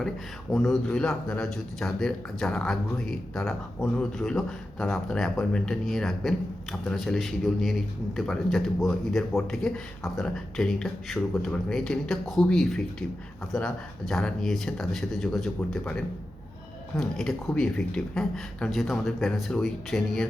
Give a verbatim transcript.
পারে। অনুরোধ রইল আপনারা যদি যাদের যারা আগ্রহী তারা অনুরোধ রইল তারা আপনারা অ্যাপয়েন্টমেন্টটা নিয়ে রাখবেন, আপনারা চাইলে শিডিউল নিয়ে নিতে পারেন যাতে ঈদের পর থেকে আপনারা ট্রেনিংটা শুরু করতে পারবেন। এই ট্রেনিংটা খুবই ইফেক্টিভ, আপনারা যারা নিয়েছেন তাদের সাথে যোগাযোগ করতে পারেন। হুম এটা খুবই এফেক্টিভ। হ্যাঁ কারণ যেহেতু আমাদের প্যারেন্টসের ওই ট্রেনিংয়ের